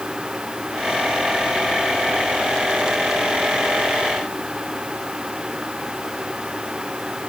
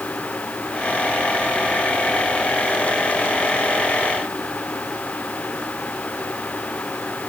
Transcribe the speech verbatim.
(no speech)